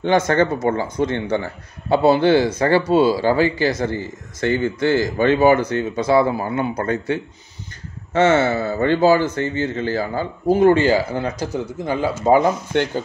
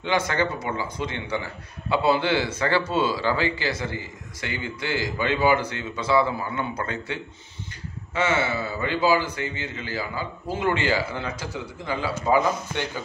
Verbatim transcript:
இல்லை சிகப்பு போடலாம், சூரியன் தானே. அப்போ வந்து சிகப்பு ரவை கேசரி செய்வித்து வழிபாடு செய்வி பிரசாதம் அன்னம் படைத்து வழிபாடு செய்வீர்களேயானால் உங்களுடைய அந்த நட்சத்திரத்துக்கு நல்ல பலம் சேர்க்க